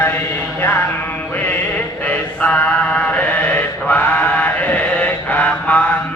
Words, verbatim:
ยังวิติสาเรตวาเอกมัน